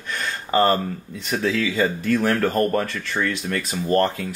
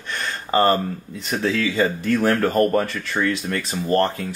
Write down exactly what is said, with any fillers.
Um, he said that he had delimbed a whole bunch of trees to make some walking